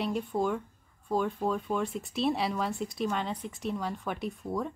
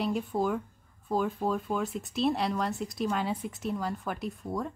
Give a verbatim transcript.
four four four four sixteen and one sixty minus sixteen one forty four